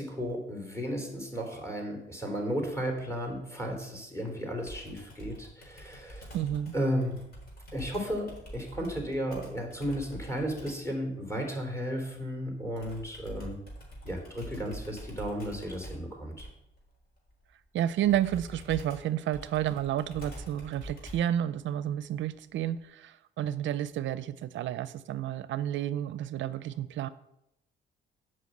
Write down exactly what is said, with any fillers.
Risiko wenigstens noch ein, ich sag mal, Notfallplan, falls es irgendwie alles schief geht. Mhm. Ähm, ich hoffe, ich konnte dir ja zumindest ein kleines bisschen weiterhelfen und ähm, ja, drücke ganz fest die Daumen, dass ihr das hinbekommt. Ja, vielen Dank für das Gespräch. War auf jeden Fall toll, da mal laut drüber zu reflektieren und das nochmal so ein bisschen durchzugehen. Und das mit der Liste werde ich jetzt als allererstes dann mal anlegen und dass wir da wirklich einen Plan